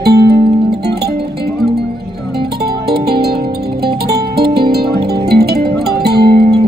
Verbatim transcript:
(no speech)